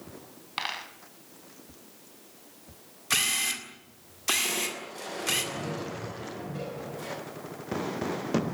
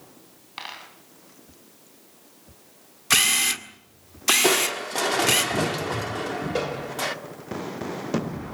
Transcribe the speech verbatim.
(no speech)